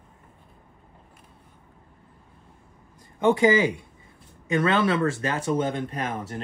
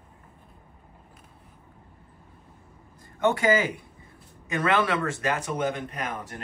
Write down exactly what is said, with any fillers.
Okay, in round numbers, that's eleven pounds. And